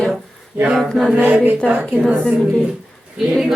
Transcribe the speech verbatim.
як на небі, так і на землі. Хліб